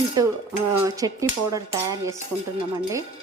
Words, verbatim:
Chutney powder తయారు చేసుకుంటున్నామండి.